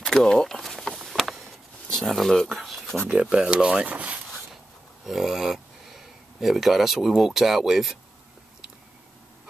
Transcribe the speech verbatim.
got, let's have a look, see if I can get a better light. Uh, there we go, that's what we walked out with.